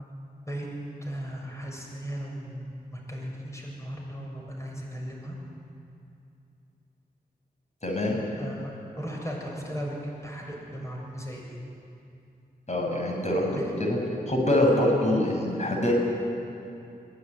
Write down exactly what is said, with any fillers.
بقيت حاسس إن هي ما اتكلمتش النهاردة وأنا عايز أكلمها. تمام. آه، رحت اعترفت لها بإني بحلف بمعلومة زي دي. اه يعني انت رحت قلت لها، خد بالك برضو ان الحاجات